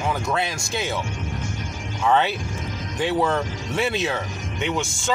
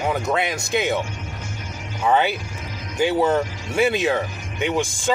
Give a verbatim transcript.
on a grand scale. All right? They were linear. They were